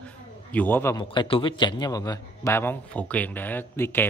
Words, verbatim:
dũa và một cây tua vít chỉnh nha mọi người, ba món phụ kiện để đi kèm